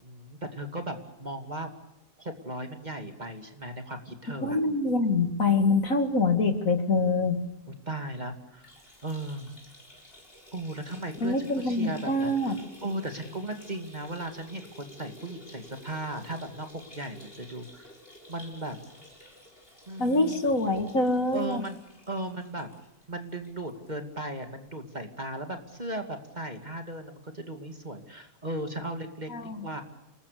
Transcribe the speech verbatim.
อืมแต่เธอก็แบบมองว่าหกร้อยมันใหญ่ไปใช่ไหมในความคิดเธอว่าอะมันใหญ่ไปมันเท่าหัวเด็กเลยเธออุยตายแล้วเออโอ้แล้วทำไมมันเพื่อนฉันก็เชีไม่เป็นธรรมชายร์แบบนั้นติโอ้แต่ฉันก็ว่าจริงนะเวลาฉันเห็นคนใส่ผู้หญิงใส่เสื้อผ้าถ้าแบบหน้าอกใหญ่มันจะดูมันแบบอืมันไม่สวมยเธอเออมันเออมันแบบมันดึงดูดเกินไปอ่ะมันดูดสายตาแล้วแบบเสื้อแบบใส่ท่าเดินอะมันก็จะดูไม่สวยเออฉันเอาเล็กใช่ๆดีกว่า